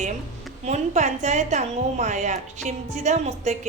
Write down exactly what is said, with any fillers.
മുൻ പഞ്ചായത്ത് അംഗവുമായ ഷിംജിത മുസ്തഖി